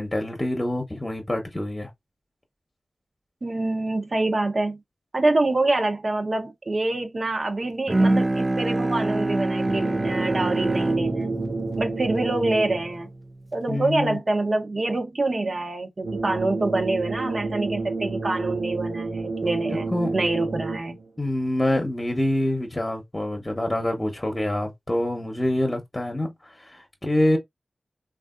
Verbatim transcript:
Mentality लोगों की वहीं पर अटकी हुई है। हम्म, सही बात है। अच्छा, तुमको क्या लगता है, मतलब ये इतना अभी भी, मतलब इस पे देखो कानून भी बना है कि अ, डाउरी नहीं लेना है, बट फिर भी लोग ले रहे हैं। तो तुमको क्या लगता है, मतलब ये रुक क्यों नहीं रहा है? क्योंकि कानून तो बने हुए ना, हम ऐसा नहीं कह सकते कि कानून नहीं बना है, लेने हैं, देखो, नहीं रुक रहा है। मैं मेरी विचार विचारधारा अगर पूछोगे आप, तो मुझे ये लगता है ना कि